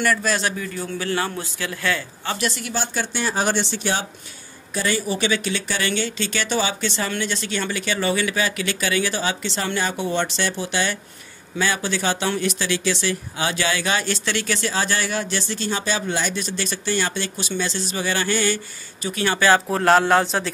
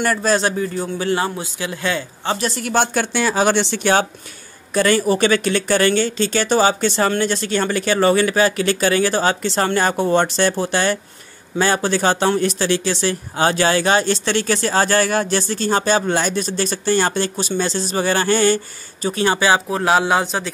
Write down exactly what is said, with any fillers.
Net पे ऐसा video मिलना मुश्किल है। अब जैसे कि बात करते हैं, अगर जैसे कि आप करें ओके पे क्लिक करेंगे, ठीक है, तो आपके सामने जैसे कि यहाँ पे लिखा है लॉगिन पे क्लिक करेंगे तो आपके सामने आपको व्हाट्सएप होता है। मैं आपको दिखाता हूँ, इस तरीके से आ जाएगा, इस तरीके से आ जाएगा। जैसे कि यहाँ पे आप लाइव जैसे देख सकते हैं, यहाँ पे कुछ मैसेजेस वगैरह हैं जो कि यहाँ पे आपको लाल लाल सा